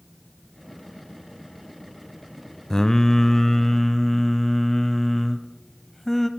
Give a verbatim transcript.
Hmm.